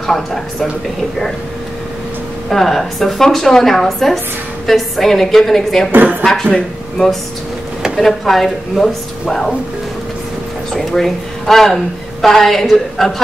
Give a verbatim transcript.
context of a behavior. Uh, so functional analysis, this, I'm going to give an example that's actually most, been applied most well, strange wording, um, by applying